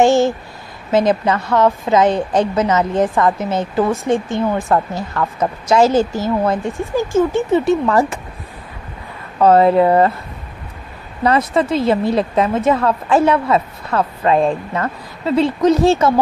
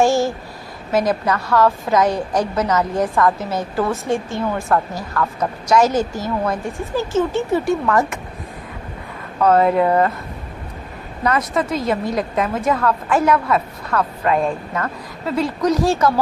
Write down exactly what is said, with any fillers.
मैंने अपना half fry egg बना लिया है, साथ में मैं एक टोस्ट लेती हूँ और साथ में हाफ कप चाय लेती हूँ। And this is my cutie cutie मग। और नाश्ता तो यमी लगता है मुझे। Half I love half half fry egg ना, मैं बिल्कुल ही कम